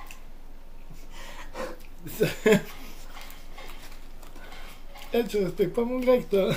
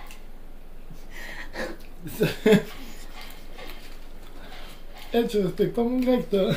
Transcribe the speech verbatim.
Hecho, estoy como un recto.